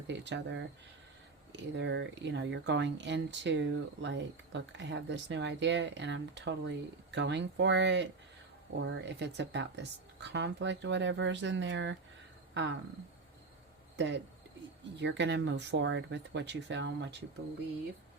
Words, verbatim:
with each other. Either, you know, you're going into like, look, I have this new idea and I'm totally going for it. Or if it's about this conflict or whatever is in there, um, that you're going to move forward with what you feel and what you believe.